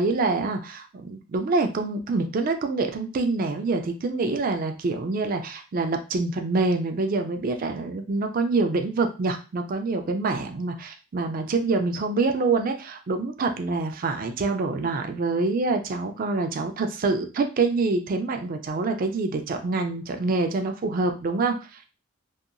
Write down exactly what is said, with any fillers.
Ý là á, đúng là công mình cứ nói công nghệ thông tin này, bây giờ thì cứ nghĩ là là, kiểu như là là lập trình phần mềm này, bây giờ mới biết là nó có nhiều lĩnh vực nhỉ, nó có nhiều cái mảng mà mà mà trước giờ mình không biết luôn ấy. Đúng thật là phải trao đổi lại với, a, cháu coi là cháu thật sự thích cái gì, thế mạnh của cháu là cái gì để chọn ngành, chọn nghề cho nó phù hợp, đúng không?